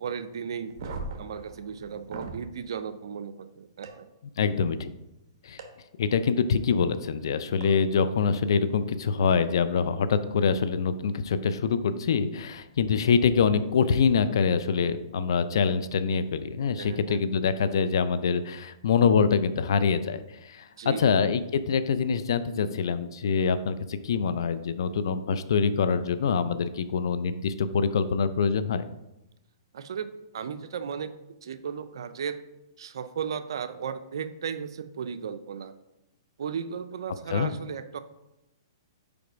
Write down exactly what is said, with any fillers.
পরের দিনেই আমার কাছে বিষয়টা বড় ভীতিজনক মনে হতো। হ্যাঁ, একদমই ঠিক। এটা কিন্তু ঠিকই বলেছেন যে আসলে যখন আসলে এরকম কিছু হয় যে আমরা হঠাৎ করে আসলে নতুন কিছু একটা শুরু করছি, কিন্তু সেইটাকে অনেক কঠিন আকারে আসলে আমরা চ্যালেঞ্জটা নিয়ে ফেলি। হ্যাঁ? হ্যাঁ, সেক্ষেত্রে হ্যাঁ। কিন্তু দেখা যায় যে আমাদের মনোবলটা কিন্তু হারিয়ে যায়। জি, আচ্ছা, এই ক্ষেত্রে একটা জিনিস জানতে চাচ্ছিলাম যে আপনার কাছে কি মনে হয় যে নতুন অভ্যাস তৈরি করার জন্য আমাদের কি কোনো নির্দিষ্ট পরিকল্পনার প্রয়োজন হয়? আসলে আমি যেটা মনে করি যেকোনো কাজের সফলতার অর্ধেকটাই হচ্ছে পরিকল্পনা। পরিকল্পনা আচ্ছা, ছাড়া আসলে একটা